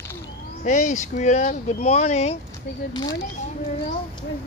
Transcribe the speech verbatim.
Hey, squirrel. Good morning. Say good morning, squirrel.